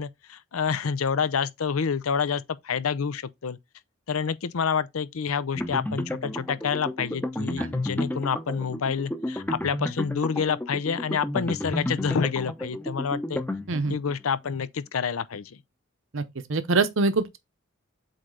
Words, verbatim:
अ, जेवढा जास्त होईल तेवढा जास्त फायदा घेऊ शकतो. तर नक्कीच मला वाटतंय, की ह्या गोष्टी आपण छोट्या-छोट्या करायला पाहिजेत, की जेणेकरून आपण मोबाईल आपल्यापासून दूर गेला पाहिजे आणि आपण निसर्गाच्या जवळ गेलं पाहिजे. तर मला वाटतंय हं, हं. ही गोष्ट आपण नक्कीच करायला पाहिजे. नक्कीच. म्हणजे खरंच तुम्ही खूप